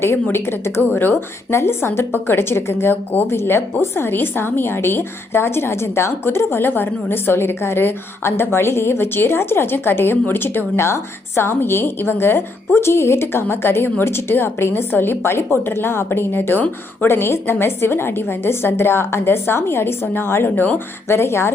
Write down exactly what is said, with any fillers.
முடிக்கிறதுக்கு ஒரு நல்ல சந்தர்ப்பம் கிடைச்சிருக்குங்க. கோவில்ல பூசாரி சாமியாடி ராஜராஜன் தான் குதிரைவால வரணும்னு சொல்லியிருக்காரு. அந்த வழியிலேயே வச்சு ராஜராஜன் கதையை முடிச்சிட்டோம்னா சாமியே இவங்க பூஜையை ஏத்துக்காம கதையை முடிச்சிட்டு அப்படின்னு சொல்லி பழி போட்டுடலாம் அப்படின்னதும் உடனே நம்ம சிவனாடி வந்து சந்திரா அந்த சாமியாடி சொன்ன ஆளுனும் வேற யாரு